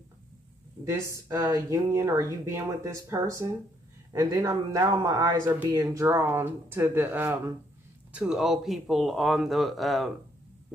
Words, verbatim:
this uh, union or you being with this person. And then I'm now my eyes are being drawn to the um, two old people on the uh,